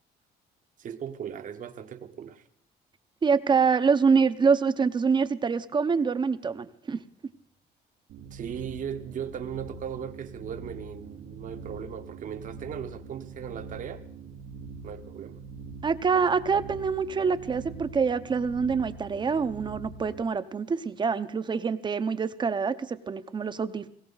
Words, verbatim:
Sí es popular, es bastante popular. Y acá los, uni- los estudiantes universitarios comen, duermen y toman. Sí, yo, yo también me ha tocado ver que se duermen y no hay problema, porque mientras tengan los apuntes y hagan la tarea, no hay problema. Acá, acá depende mucho de la clase porque hay clases donde no hay tarea o uno no puede tomar apuntes y ya. Incluso hay gente muy descarada que se pone como los audífonos